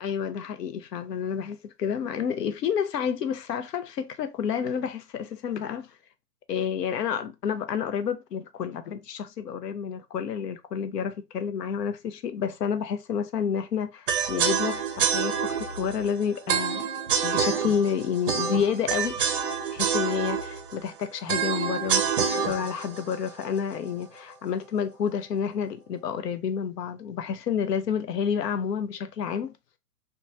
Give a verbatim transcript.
أيوه ده حقيقي فعلًا، أنا باحس بكده، مع إن في ناس عادي، بس عارفة الفكرة كلّها إن أنا باحس أساسًا بقى آآ يعني أنا أنا ب أنا قريّبة من الكل، عارفة أنتِ الشخص يبقى قريّب من الكل، اللي الكل بيعرف يتكلّم معاه ونفس الشيء، بس أنا باحس مثلًا إن إحنا وجودنا في حياة أختي الصغيرة لازم يبقى بشكل يعني زيادة أوي، بحيث إن هي ما تحتاجش حاجة من برّه، ما تحتاجش تدوّر على حد برّه، فأنا يعني عملت مجهود عشان إحنا ال نبقى قريبين من بعض، وباحس إن لازم الأهالي بقى عمومًا بشكل عام